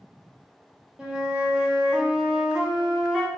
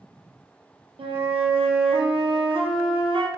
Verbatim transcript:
(no speech)